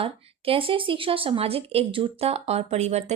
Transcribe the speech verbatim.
और कैसे शिक्षा सामाजिक एकजुटता और परिवर्तन